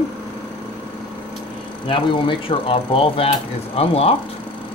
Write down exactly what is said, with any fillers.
Now we will make sure our ball vac is unlocked.